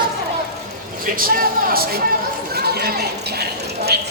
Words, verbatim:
Fix it, I say,